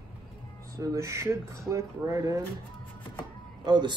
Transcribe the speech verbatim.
So this should click right in. Oh, the